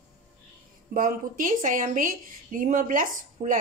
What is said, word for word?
Bawang putih saya ambil lima belas helai.